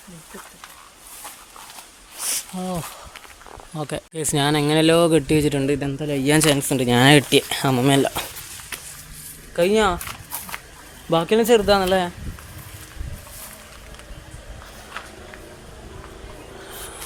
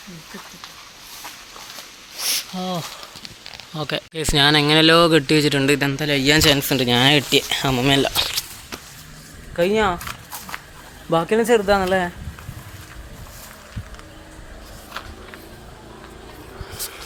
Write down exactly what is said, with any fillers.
ഓ okay guys, ഞാൻ എങ്ങനെയല്ലോ കെട്ടി വെച്ചിട്ടുണ്ട്. ഇതെന്തായാലും അയ്യാൻ ചാൻസ് ഉണ്ട്. ഞാൻ കെട്ടിയ അമ്മമ്മയല്ല. കഴിഞ്ഞാ ബാക്കിയെല്ലാം ചെറുതാണല്ലേ.